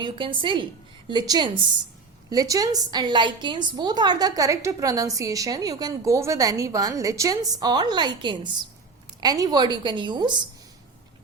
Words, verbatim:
you can say lichens. Lichens and lichens, both are the correct pronunciation. You can go with any one, lichens or lichens. Any word you can use.